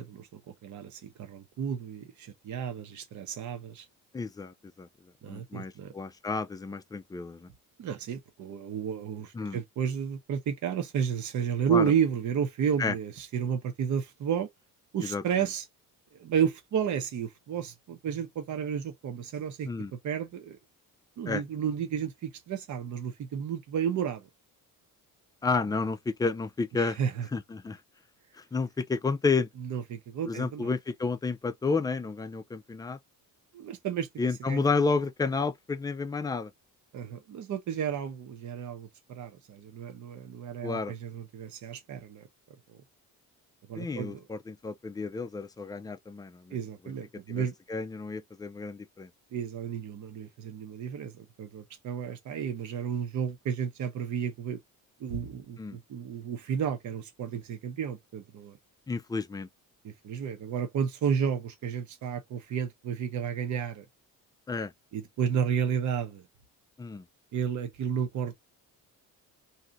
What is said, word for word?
não estou com aquele ar assim carrancudo e chateadas e estressadas, Exato, exato, exato. São não é? muito mais Porque, relaxadas e mais tranquilas, né? não, sim, porque o, o, o, a Hum, gente depois de praticar, ou seja, seja ler um claro. livro, ver um É, filme, assistir a uma partida de futebol, o exatamente. stress, bem, o futebol é assim, o futebol, se, a gente pode estar a ver o jogo de futebol, mas se a nossa Hum, equipa perde, eh, não é. digo, não digo que a gente fique estressado, mas não fica muito bem humorado. Ah, não, não fica, não fica, não fica contente. Não fica Por contente, exemplo, o não. Benfica ontem empatou, né? Não ganhou o campeonato. Mas também E tipo assim, então é, mudei logo de canal, prefiro nem ver mais nada. aham, mas ontem já era algo, já era algo de esperar, ou seja, não, é, não, é, não era algo que a Claro. gente não tivesse à espera, não é? Portanto, agora Sim, o quando. Sporting só dependia deles, era só ganhar também, não é? Mesmo que o Exatamente, Benfica mesmo, tivesse ganho, não ia fazer uma grande diferença. exato, nenhuma, não ia fazer nenhuma diferença. Portanto, a questão é, está aí, mas era um jogo que a gente já previa que o, Be- o, o, Hum, o, o- o final, que era o Sporting ser campeão, portanto, não é? infelizmente. Infelizmente. Agora, quando são jogos que a gente está confiante que o Benfica vai ganhar É. e depois, na realidade, Hum, ele, aquilo não corre